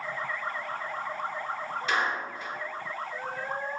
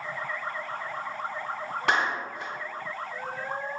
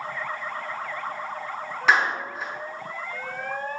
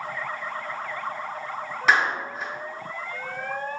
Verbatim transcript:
(no speech)